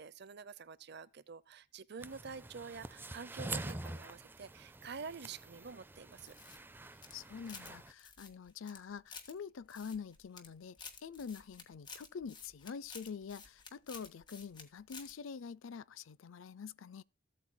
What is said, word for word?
てその長さが違うけど、自分の体調や環境の変化に合わせて変えられる仕組みも持っています。そうなんだ。あの、じゃあ、海と川の生き物で塩分の変化に特に強い種類や、あと逆に苦手な種類がいたら教えてもらえますかね。